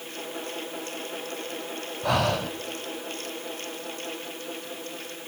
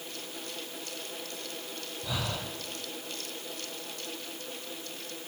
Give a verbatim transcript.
(no speech)